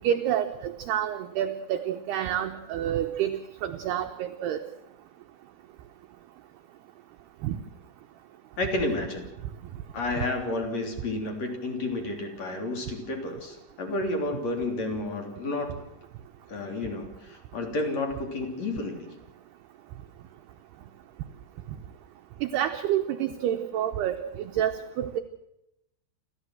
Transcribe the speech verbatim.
Get that uh, char and depth that you cannot uh, get from jarred peppers. I can imagine. I have always been a bit intimidated by roasting peppers. I worry about burning them or not, uh, you know, or them not cooking evenly. It's actually pretty straightforward. You just put them